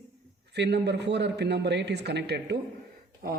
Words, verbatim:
Pin number four or pin number eight is connected to uh,